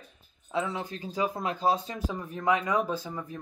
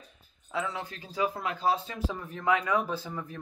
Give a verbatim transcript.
I don't know if you can tell from my costume, some of you might know, but some of you